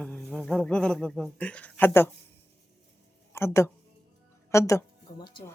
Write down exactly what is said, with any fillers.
হাত দাও হাত দাও হাত দাও